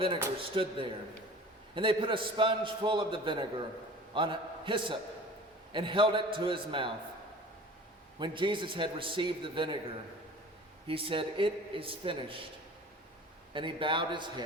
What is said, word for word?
vinegar stood there, and they put a sponge full of the vinegar on a hyssop and held it to his mouth. When Jesus had received the vinegar, he said, "It is finished," and he bowed his head